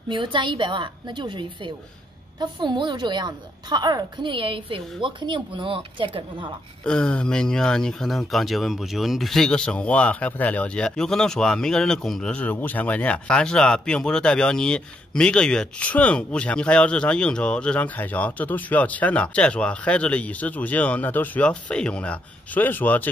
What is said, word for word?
没有攒一百万，那就是一废物。他父母都这个样子，他二肯定也一废物，我肯定不能再跟着他了。呃，美女啊，你可能刚结婚不久，你对这个生活啊还不太了解。有可能说啊，每个人的工资是五千块钱，但是啊，并不是代表你每个月纯五千，你还要日常应酬、日常开销，这都需要钱的。再说啊，孩子的衣食住行那都需要费用的，所以说这。